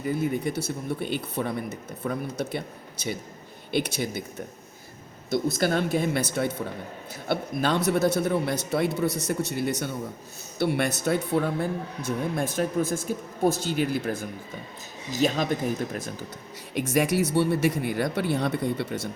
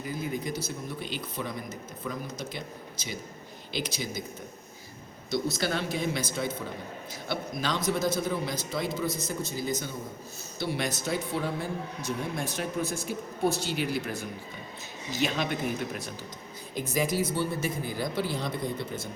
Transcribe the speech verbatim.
Clearly देखें तो सिर्फ हम लोग का एक फोरामेन दिखता है। फोरामेन मतलब क्या? छेद, एक छेद दिखता है, तो उसका नाम क्या है? Mastoid foramen. अब नाम से पता चल रहा है मैस्टॉइड प्रोसेस से कुछ रिलेशन होगा, तो मैस्टॉइड फोरामेन जो है मैस्टॉइड प्रोसेस के पोस्टीरियरली प्रेजेंट होता है, यहाँ पे कहीं पे प्रेजेंट होता है। एग्जैक्टली इस बोन में दिख नहीं रहा है पर यहाँ पे कहीं पे प्रेजेंट